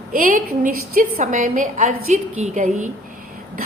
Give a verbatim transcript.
एक निश्चित समय में अर्जित की गई